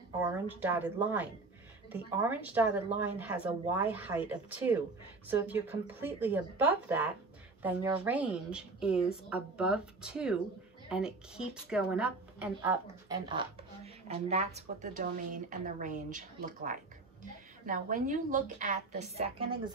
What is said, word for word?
orange dotted line. The orange dotted line has a Y height of two. So if you're completely above that, then your range is above two, and it keeps going up and up and up. And that's what the domain and the range look like. Now, when you look at the second example,